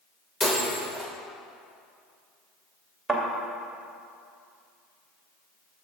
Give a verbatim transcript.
(no speech)